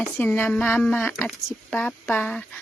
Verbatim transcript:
sina mama at si papa